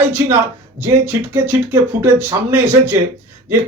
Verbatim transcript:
চাইছি না যে ছিটকে ছিটকে ফুটেজ সামনে এসেছে যে